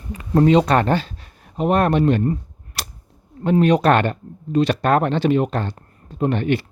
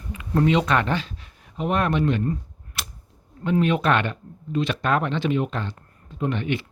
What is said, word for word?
มันมีโอกาสนะเพราะว่ามันเหมือนมันมีโอกาสอะดูจากกราฟอะน่าจะมีโอกาสตัวไหนอีก